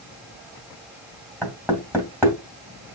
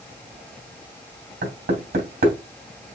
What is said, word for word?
(no speech)